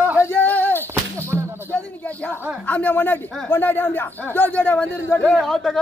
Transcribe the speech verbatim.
பொண்டாடி பொண்டாடி ஜோ ஜோட வந்து